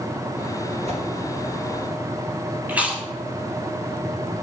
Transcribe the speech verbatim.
(no speech)